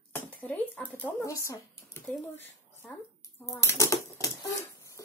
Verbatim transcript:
открыть, а потом... Не сам. Ты будешь сам? Ладно.